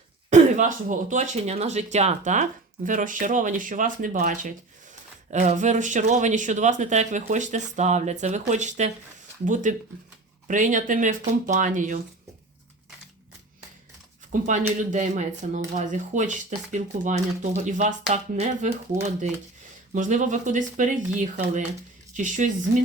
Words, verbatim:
вашого оточення на життя, так? Ви розчаровані, що вас не бачать. Ви розчаровані, що до вас не так, як ви хочете, ставляться. Ви хочете бути прийнятими в компанію. В компанію людей мається на увазі. Хочете спілкування того, і вас так не виходить. Можливо, ви кудись переїхали, чи щось змінили.